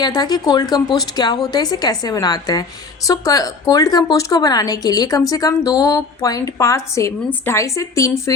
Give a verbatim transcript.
था कि cold compost क्या होता है, इसे कैसे बनाते हैं। सो कोल्ड कंपोस्ट को बनाने के लिए कम से कम दो पॉइंट पाँच से मीन्स ढाई से तीन फीट